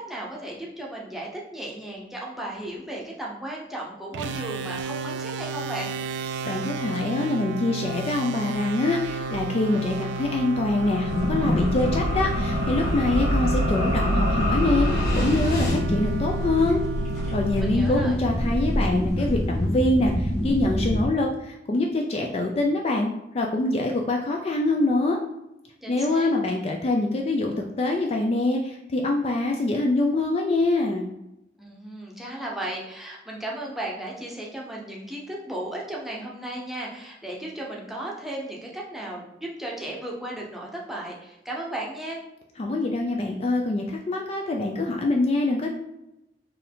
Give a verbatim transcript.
nào có thể giúp cho mình giải thích nhẹ nhàng cho ông bà hiểu về cái tầm quan trọng của môi trường mà không hóa chất hay không bạn? Bạn có thể á, là mình chia sẻ với ông bà rằng á, là khi mà trẻ cảm thấy an toàn nè, không có lo bị chê trách đó, thì lúc này á, con sẽ chủ động học hỏi nè, cũng như là phát triển được tốt hơn. Rồi nhiều Mình nghiên nhớ cứu cũng rồi. cho thấy với bạn là cái việc động viên nè, ghi nhận sự nỗ lực cũng giúp cho trẻ tự tin đó bạn, rồi cũng dễ vượt qua khó khăn hơn nữa. Chính Nếu á, xác. mà bạn kể thêm những cái ví dụ thực tế như vậy nè, thì ông bà sẽ dễ hình dung hơn đó nha. Ừm, ra là vậy. Mình cảm ơn bạn đã chia sẻ cho mình những kiến thức bổ ích trong ngày hôm nay nha, để giúp cho mình có thêm những cái cách nào giúp cho trẻ vượt qua được nỗi thất bại. Cảm ơn bạn nha. Không có gì đâu nha bạn ơi, còn những thắc mắc á, thì bạn cứ hỏi mình nha, đừng có